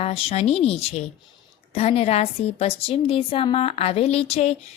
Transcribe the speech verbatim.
શનિની છે. ધન રાશિ પશ્ચિમ દિશામાં આવેલી છે.